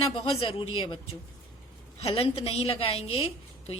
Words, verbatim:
बहुत जरूरी है बच्चों। हलंत नहीं लगाएंगे तो